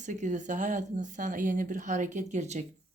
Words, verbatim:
sekizde ise hayatınız sana yeni bir hareket girecek.